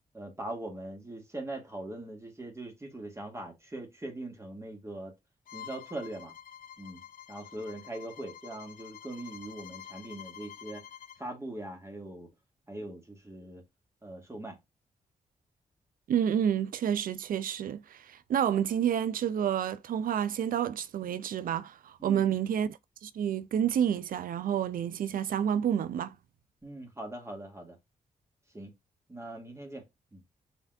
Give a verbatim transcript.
呃，把我们就现在讨论的这些就是基础的想法确确定成那个营销策略嘛，嗯，然后所有人开一个会，这样就是更利于我们产品的这些发布呀，还有还有就是呃售卖。嗯嗯，确实确实。那我们今天这个通话先到此为止吧，我们嗯明天再继续跟进一下，然后联系一下相关部门吧。嗯，好的好的好的，行，那明天见。嗯。